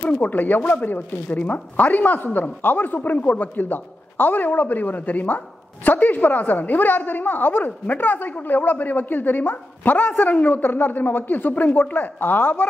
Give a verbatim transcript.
Supreme கோர்ட்ல எவ்வளவு பெரிய வக்கீல் தெரியுமா? அரிமா சுந்தரம், அவர் சுப்ரீம் கோர்ட் வக்கீல் தான். அவர் எவ்வளவு பெரியவர் தெரியுமா? சதீஷ் பராசரன், இவர் யார் தெரியுமா? அவர் மெட்ராஸ் ஹைகோர்ட்ல எவ்வளவு பெரிய வக்கீல் தெரியுமா? பராசரன் ஒருத்தர் இருந்தார் தெரியுமா வக்கீல் சுப்ரீம் கோர்ட்ல, அவர்